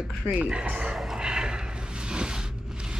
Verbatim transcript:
crate.